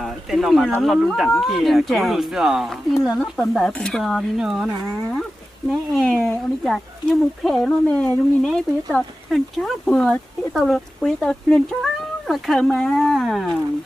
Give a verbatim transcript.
Tên nào mà nó nó đun đẳng thì cố lùn nữa. Tin là nó tầm đại bùn bò đi nữa nè. Nè, ông đi chạy, như một khẻ nó nè, dùng gì nè, bây giờ tao lên cháo vừa, bây giờ tao lên cháo là khờ mà.